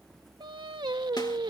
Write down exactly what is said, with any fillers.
(no speech)